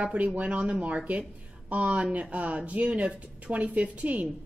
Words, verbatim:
Property went on the market on uh, June of twenty fifteen.